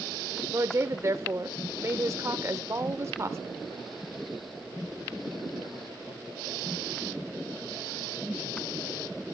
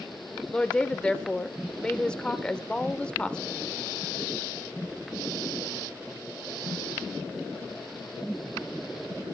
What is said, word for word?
Lord David, therefore, made his cock as bald as possible.